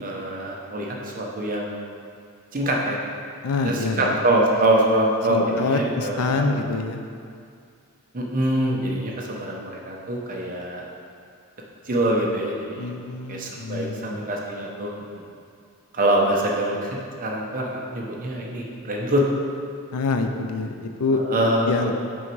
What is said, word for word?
Eee, melihat sesuatu yang singkat ya, Ah, ya iya singkat iya. scroll scroll scroll scroll gitu Singkat, ya, instan eee gitu ya. mhm, jadinya kesenangan mereka tuh kayak kecil gitu ya, jadi Mmm, kayak iya serba iya iya. ekspektasinya tuh kalau bahasa zaman sekarang tuh anak-anak nyebutnya ini brain rot. Ah, itu dia, itu Heeh, yang